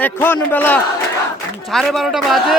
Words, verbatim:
এখন বেলা সাড়ে বারোটা বাজে।